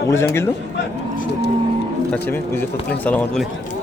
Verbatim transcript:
Urusan geldim. Kaçayım? Uyuz etmeyin. Selamat olun.